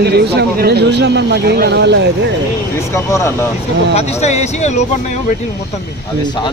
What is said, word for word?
చూసినాం మాకేం కనవాలేదు తీసుకపోరా ప్రతిష్ట చేసి లోపల మొత్తం